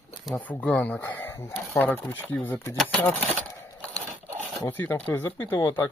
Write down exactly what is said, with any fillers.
На фуганок пара крючків за п'ятдесят. Оці там хтось запитував, так